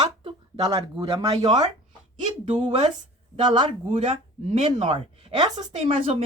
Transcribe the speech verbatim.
da largura maior e duas da largura menor. Essas têm mais ou menos